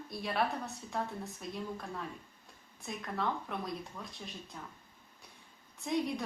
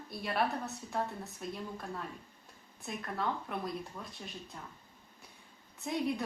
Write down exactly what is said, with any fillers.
І я рада вас вітати на своєму каналі. Цей канал про моє творче життя. Цей відео